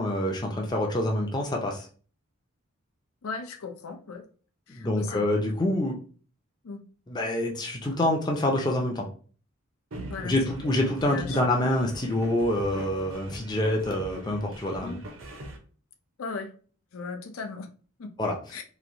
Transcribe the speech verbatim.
heu, je suis en train de faire autre chose en même temps, ça passe. Ouais, je comprends, ouais. Oui, Donc c'est heu, du coup, mmh, beh, je suis tout le temps en train de faire deux choses en même temps. Ou voilà, j'ai tout c'est ou j'ai tout le temps un truc dans la main, un stylo, heu, un fidget, heu, peu importe, tu vois, dans la main. Mmh. Ouais, ouais, je vois totalement. Voilà.